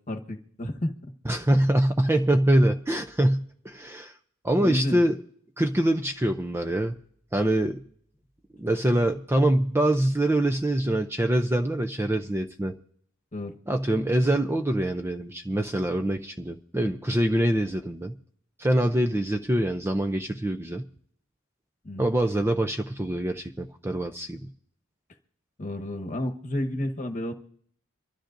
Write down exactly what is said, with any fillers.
artık. Aynen öyle. Ama Aynen. işte kırk yılda bir çıkıyor bunlar ya. Hani mesela tamam bazı dizileri öylesine izliyorsun. Hani çerez derler ya çerez niyetine. Doğru. Atıyorum Ezel odur yani benim için. Mesela örnek için diyorum. Ne bileyim Kuzey Güney de izledim ben. Fena değil de izletiyor yani. Zaman geçirtiyor güzel. Hı. Ama bazıları da başyapıt oluyor gerçekten Kurtlar Vadisi gibi. Doğru doğru. Ama Kuzey Güney falan böyle